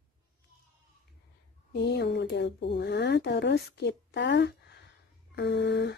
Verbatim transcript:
Ini yang model bunga. Terus kita uh,